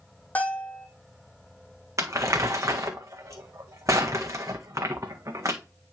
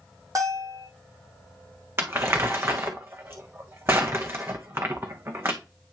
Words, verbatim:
(no speech)